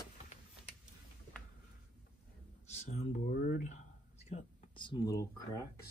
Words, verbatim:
Soundboard, it's got some little cracks.